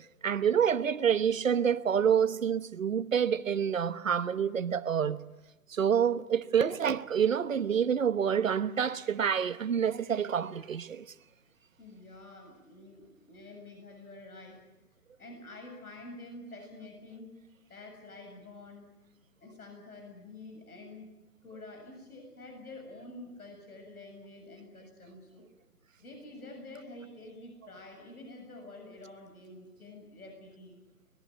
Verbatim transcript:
And you know, every tradition they follow seems rooted in uh, harmony with the earth. So it feels like, you know, they live in a world untouched by unnecessary complications. Yeah, mm, yeah, Megha, you are right. And I find them fascinating. Types like Gond, Santhal, Bhil, and Toda each have their own culture, language, and customs. So they preserve their heritage with pride, even as the world around them change rapidly.